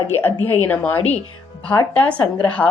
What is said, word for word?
ಅಧ್ಯಯನ ಮಾಡಿ ಭಾಟ್ಟ ಸಂಗ್ರಹ